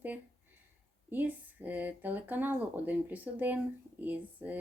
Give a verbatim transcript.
із телеканалу один плюс один, із